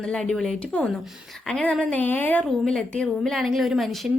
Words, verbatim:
നല്ല അടിപൊളിയായിട്ട് പോകുന്നു. അങ്ങനെ നമ്മൾ നേരെ റൂമിലെത്തി. റൂമിലാണെങ്കിൽ ഒരു മനുഷ്യൻ